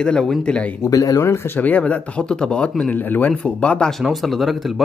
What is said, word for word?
كده لونت العين، وبالالوان الخشبيه بدات احط طبقات من الالوان فوق بعض عشان اوصل لدرجه البشره